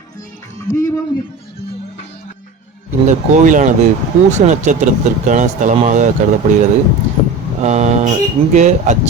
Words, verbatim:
தீபம். இந்த கோவிலானது பூச நட்சத்திரத்திற்கான ஸ்தலமாக கருதப்படுகிறது. இங்கே அச்ச